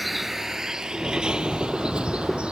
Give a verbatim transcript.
(no speech)